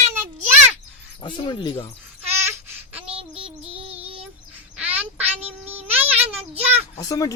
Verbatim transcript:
असं म्हटली का? आणि दीदी आणि पाणी मी नाही आणत जा असं म्हटली.